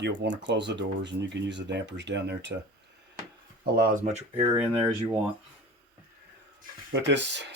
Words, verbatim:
you'll want to close the doors, and you can use the dampers down there to allow as much air in there as you want. But this